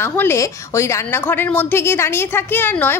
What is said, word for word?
না হলে ওই রান্নাঘরের মধ্যে গিয়ে দাঁড়িয়ে থাকে, আর নয়